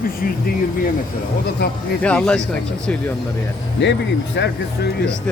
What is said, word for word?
yüzde yirmiye mesela. O da tatmin etmiyor. Ya Allah aşkına kim söylüyor onları ya? Ne bileyim işte herkes söylüyor. İşte.